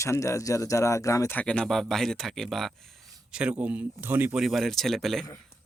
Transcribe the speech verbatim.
যারা যারা গ্রামে থাকে না বা বাইরে থাকে বা সেরকম ধনী পরিবারের ছেলেপেলে